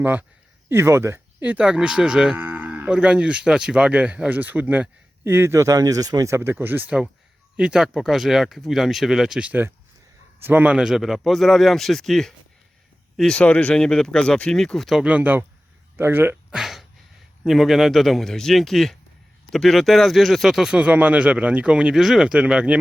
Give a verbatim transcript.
i wodę. I tak myślę, że organizm już traci wagę, także schudnę i totalnie ze słońca będę korzystał. I tak pokażę, jak uda mi się wyleczyć te złamane żebra. Pozdrawiam wszystkich i sorry, że nie będę pokazywał filmików, kto oglądał. Także nie mogę nawet do domu dojść. Dzięki. Dopiero teraz wierzę, co to są złamane żebra. Nikomu nie wierzyłem wtedy, jak nie